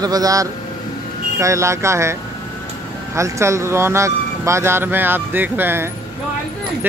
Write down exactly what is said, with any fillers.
बाज़ार का इलाका है, हलचल रौनक बाज़ार में आप देख रहे हैं।